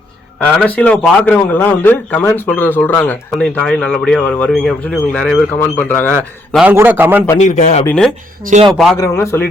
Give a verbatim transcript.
அனஷீலாவை பார்க்குறவங்கலாம் வந்து கமெண்ட்ஸ் பண்ணுறத சொல்கிறாங்க, வந்து என் தாய் நல்லபடியாக வருவீங்க அப்படின்னு சொல்லி உங்களுக்கு நிறைய பேர் கமெண்ட் பண்ணுறாங்க. நான் கூட கமெண்ட் பண்ணியிருக்கேன் அப்படின்னு ஷீலாவை பார்க்குறவங்க சொல்லிட்டு